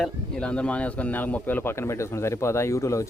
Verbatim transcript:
వీళ్ళందరూ మానేసుకొని నెలకు ముప్పై వేలు పక్కన పెట్టేసుకుని సరిపోదా యూట్యూబ్లో వచ్చి